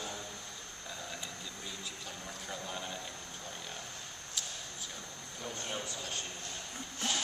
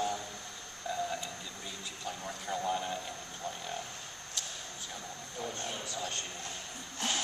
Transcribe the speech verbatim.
uh, and get ready to play North Carolina and play uh, Louisiana. L S U.